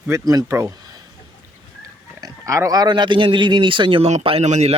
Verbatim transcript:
Whitman Pro. Araw-araw natin yan nililinisan yung mga pain naman nila.